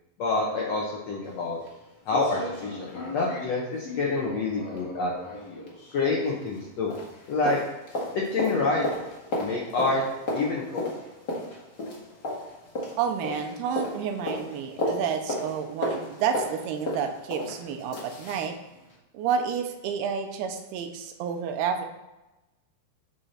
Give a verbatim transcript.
But I also think about how artificial intelligence is getting really good at creating things too. Like, it can write, make art, even cook. Oh man, don't remind me. That's uh, one. That's the thing that keeps me up at night. What if A I just takes over everything?